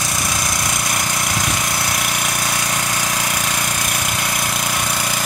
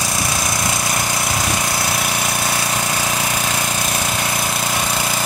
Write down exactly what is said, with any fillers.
(no speech)